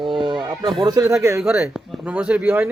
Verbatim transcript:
ও আপনার বড় ছেলে থাকে ওই ঘরে? আপনার বড় ছেলে বিয়ে হয়নি?